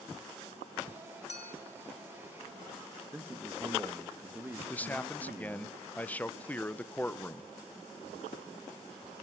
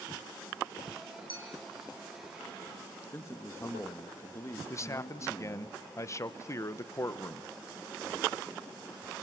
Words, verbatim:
If this happens again, I shall clear the courtroom.